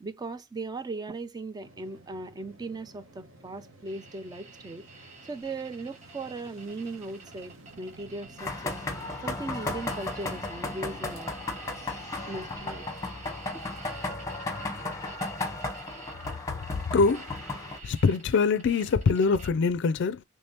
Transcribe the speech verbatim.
because they are realizing the em- uh, emptiness of the fast-paced lifestyle. So they look for a meaning outside material success, something Indian culture has always uh, missed by. True, spirituality is a pillar of Indian culture,